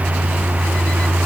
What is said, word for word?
(no speech)